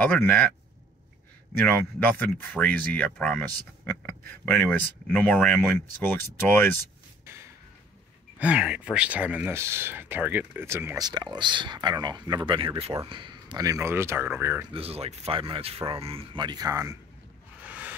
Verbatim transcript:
other than that, you know, nothing crazy, I promise. But anyways, no more rambling. Let's go look at some toys. All right, first time in this Target. It's in West Dallas. I don't know. Never been here before. I didn't even know there was a Target over here. This is like five minutes from Mighty Con.